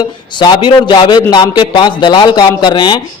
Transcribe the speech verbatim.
साबिर और जावेद नाम के पांच दलाल काम कर रहे हैं।